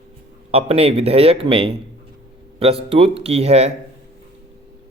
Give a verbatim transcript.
अपने विधेयक में प्रस्तुत की है।